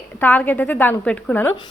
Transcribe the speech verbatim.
Target అయితే దానికి పెట్టుకున్నాను.